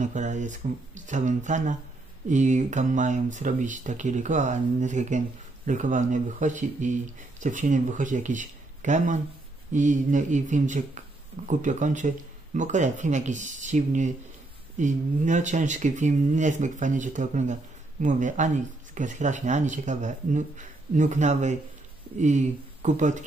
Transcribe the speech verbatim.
Para całym sana i tam mają zrobić takie rytuał, a ten rytuał nie wychodzi i dziewczynie wychodzi jakiś demon i, no, i film się głupio kończy. W ogóle film jakiś dziwny i no ciężki film, niezbyt fajnie się to ogląda. Mówię, ani strasznie, ani ciekawe, nuk nowe i kłopotki.